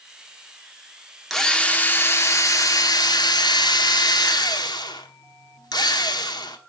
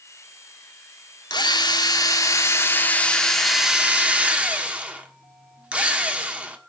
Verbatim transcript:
(no speech)